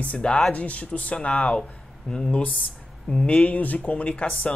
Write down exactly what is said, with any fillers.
publicidade institucional, nos meios de comunicação.